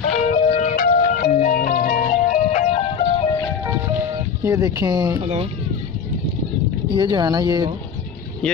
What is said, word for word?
ये देखें, ये जो है ना, ये